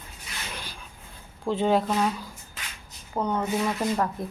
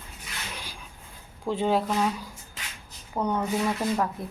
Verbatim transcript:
পুজোর এখনও পনেরো দিন মতন বাকি।